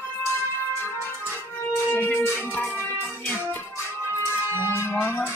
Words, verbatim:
Ayan, senta natin kami niya.